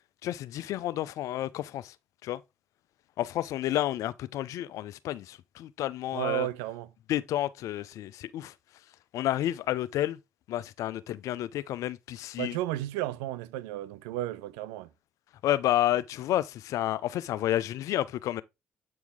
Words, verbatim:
Tu vois, c'est différent d'en Fran- euh, qu'en France, tu vois. En France, on est là, on est un peu tendu. En Espagne, ils sont totalement Ouais, euh, ouais, carrément. détente, euh, c'est c'est ouf. On arrive à l'hôtel, bah, c'était un hôtel bien noté quand même, Bah, tu piscine. vois, moi j'y suis là en ce moment en Espagne, euh, donc euh, ouais, je vois carrément. Ouais. Ouais, bah, tu vois, c'est c'est un... en fait, c'est un voyage d'une vie un peu quand même.